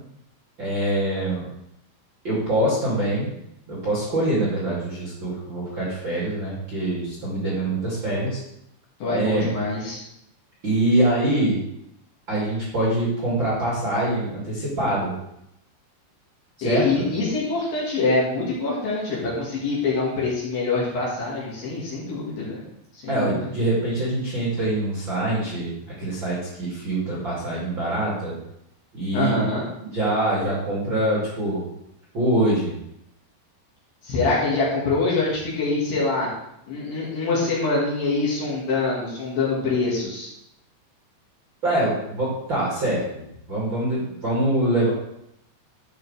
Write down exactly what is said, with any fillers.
É, eu posso também, eu posso escolher, na verdade, os dias que eu vou ficar de férias, né? Porque estão me devendo muitas férias. Vai bom É, demais. e aí a gente pode comprar passagem antecipado, E, certo? e isso é importante, é muito importante para conseguir pegar um preço melhor de passagem, sem, sem dúvida, velho. Sem É, dúvida. de repente a gente entra aí num site, aqueles sites que filtra passagem barata, e Aham. já, já compra, tipo, tipo hoje. Será que ele já comprou hoje ou a gente fica aí, sei lá, um- um- uma semaninha aí sondando, sondando preços? É, va- tá, certo. Vamos, vamos, vamos levar.